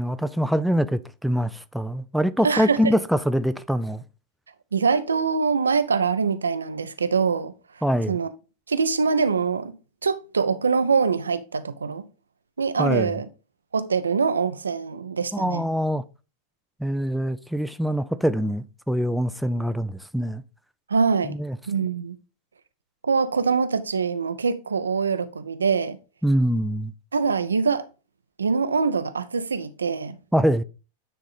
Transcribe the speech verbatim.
私も初めて聞きました。割と最近ですか、それできたの？意外と前からあるみたいなんですけど、はい、その霧島でもちょっと奥の方に入ったところにあはい。るホテルの温泉でしあたね。あ、えー、霧島のホテルにそういう温泉があるんですね。はい。ね、うん。ここは子供たちも結構大喜びで、うん。ただ湯が、湯の温度が熱すぎて、はい。